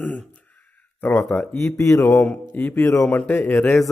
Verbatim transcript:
తర్వాత ఈపీరోమ్ ఈపీరోమ్ అంటే ఎరేజర్